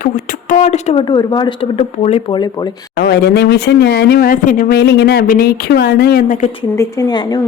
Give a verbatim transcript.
ഒരുപാട് ഇഷ്ടപ്പെട്ടു ഒരുപാട് ഇഷ്ടപ്പെട്ടു പൊളി പൊളി പൊളി ഒരു നിമിഷം ഞാനും ആ സിനിമയിൽ ഇങ്ങനെ അഭിനയിക്കുവാണ് എന്നൊക്കെ ചിന്തിച്ച് ഞാനും